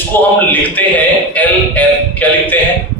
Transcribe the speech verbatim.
इसको हम लिखते हैं एल एन। क्या लिखते हैं?